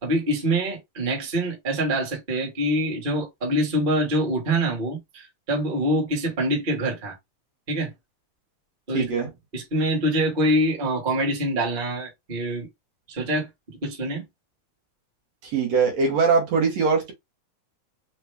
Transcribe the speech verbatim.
अभी इसमें next scene ऐसा डाल सकते हैं कि जो अगली सुबह जो उठा ना वो, तब वो किसी पंडित के घर था। ठीक है। तो इस, ठीक है। इसमें तुझे कोई कॉमेडी सीन डालना ये सोचा है कुछ तूने? ठीक है, एक बार आप थोड़ी सी और